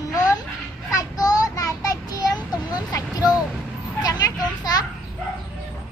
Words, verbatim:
ngôn sạch cô đại tay chiếm tùng ngôn sạch chô chẳng ngắt con sắp